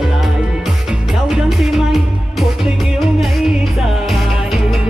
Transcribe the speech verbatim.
lại đau đớn tim anh một tình yêu ngây dài